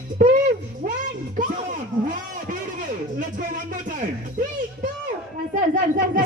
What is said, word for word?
two, one, go! Wow, beautiful. Let's go one more time. Three, two. Sir, sir, sir, sir.